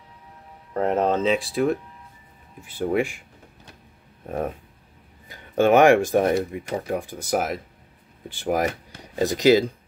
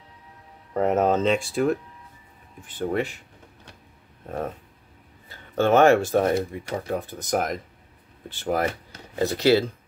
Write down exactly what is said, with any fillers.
right on next to it, if you so wish. Uh, although I always thought it would be parked off to the side, which is why, as a kid,